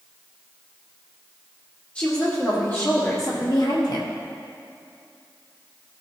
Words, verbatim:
She was looking over his shoulder at something behind him.